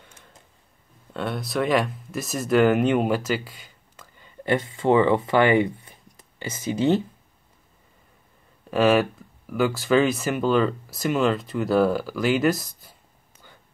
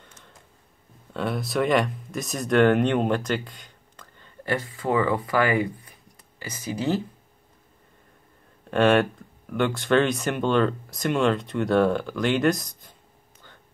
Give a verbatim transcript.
Uh, so yeah, this is the Neomatic F four oh five S T D. Uh, it looks very similar similar to the latest,